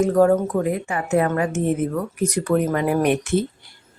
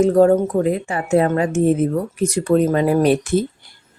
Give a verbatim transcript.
তেল গরম করে তাতে আমরা দিয়ে দিব কিছু পরিমাণে মেথি।